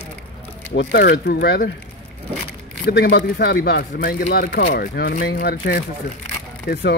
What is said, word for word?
Well, third through, rather. The good thing about these hobby boxes, man, you get a lot of cards, you know what I mean? A lot of chances to hit some